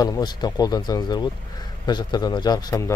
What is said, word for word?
Осыдан қолдансаңыздар болады. Мына жақтардан жарық шамдар